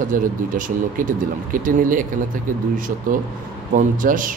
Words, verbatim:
হাজারের দুইটা শূন্য কেটে দিলাম, কেটে নিলে এখানে থাকে দুইশত পঞ্চাশ